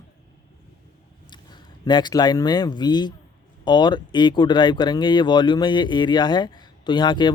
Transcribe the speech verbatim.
Next line में we और ए को डिराइव करेंगे। ये वॉल्यूम है, ये एरिया है, तो यहाँ केवल